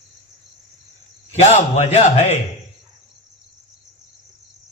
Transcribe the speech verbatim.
क्या वजह है